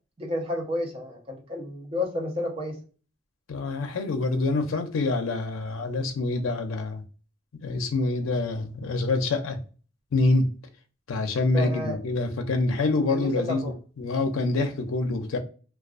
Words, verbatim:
دي كانت حاجه كويسه، كان كان بيوصل رساله كويسه. طيب حلو برضه. انا اتفرجت على على اسمه ايه ده، على اسمه ايه ده، اشغال شقة اتنين بتاع هشام ماجد آه وكده، فكان حلو كان برضه لسه لذيذ. سامعه. واو كان ضحك كله وبتاع.